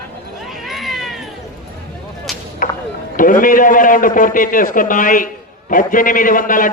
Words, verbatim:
తొమ్మిదవ రౌండ్ పూర్తి చేసుకున్నాయి. పద్దెనిమిది వందల